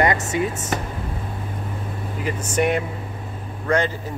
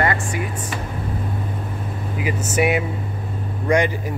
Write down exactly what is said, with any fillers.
Back seats, you get the same red and